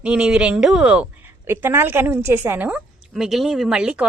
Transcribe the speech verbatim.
నేను ఇవి రెండు విత్తనాలు కానీ ఉంచేసాను, మిగిలిన ఇవి మళ్ళీ